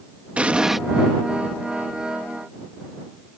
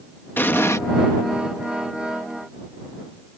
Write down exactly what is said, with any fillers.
(no speech)